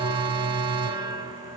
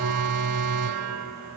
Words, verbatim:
(no speech)